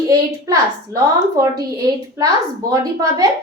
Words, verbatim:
eight plus loan forty eight plus body পাবেন